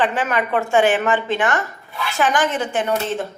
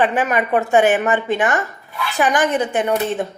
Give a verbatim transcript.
ಕಡಿಮೆ ಮಾಡಿಕೊಡ್ತಾರೆ M R ಪಿನ. ಚೆನ್ನಾಗಿರುತ್ತೆ ನೋಡಿ ಇದು.